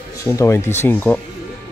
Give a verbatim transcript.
ciento veinticinco